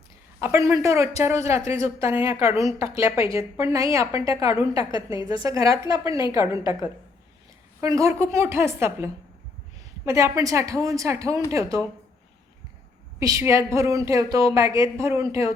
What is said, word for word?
आपण म्हणतो रोजच्या रोज रात्री झोपताना ह्या काढून टाकल्या पाहिजेत, पण नाही, आपण त्या काढून टाकत नाही. जसं घरातलं आपण नाही काढून टाकत, पण घर खूप मोठं असतं आपलं, मग ते आपण साठवून साठवून ठेवतो, पिशव्यात भरून ठेवतो, बॅगेत भरून ठेवतो.